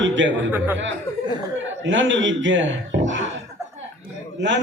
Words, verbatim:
ವಿದ್ಯೆ ಬಂದ ನನ್ನ ವಿದ್ಯೆ ನಾನು